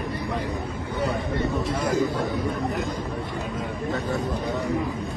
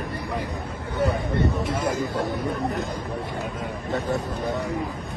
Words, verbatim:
Bye.